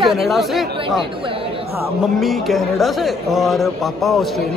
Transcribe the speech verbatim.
Canada से, हाँ हाँ मम्मी कनाडा से और पापा ऑस्ट्रेलिया।